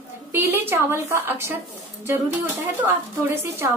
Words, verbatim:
पीले चावल का अक्षत जरूरी होता है, तो आप थोड़े से चावल